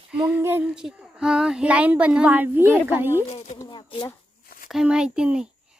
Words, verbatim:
मुंग्यांची हा लाईन बनवावी आहे काही आपलं काय माहिती नाही.